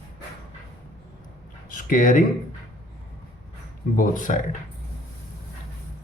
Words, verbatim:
squaring both sides.